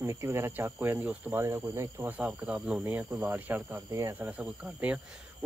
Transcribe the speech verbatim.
मिट्टी वगैरह चक हो जाती, उस तो बाद कोई ना इतों हिसाब किताब लाने, कोई वाड़ छाड़ करते हैं, ऐसा वैसा कोई करते हैं।